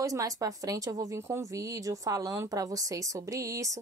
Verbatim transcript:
Depois, mais pra frente, eu vou vir com um vídeo falando pra vocês sobre isso.